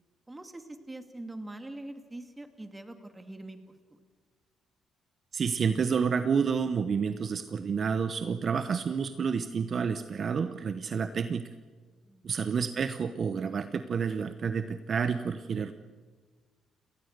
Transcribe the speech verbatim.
¿Cómo sé si estoy haciendo mal el ejercicio y debo corregir mi postura? Si sientes dolor agudo, movimientos descoordinados o trabajas un músculo distinto al esperado, revisa la técnica. Usar un espejo o grabarte puede ayudarte a detectar y corregir errores.